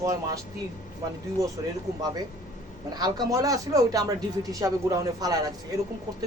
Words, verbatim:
ছয় মাস তিন মানে দুই বছর এরকম ভাবে মানে হালকা ময়লা আসছিল ওইটা আমরা ডিফিট হিসাবে গোডাউনে ফালায় রাখছি। এরকম করতে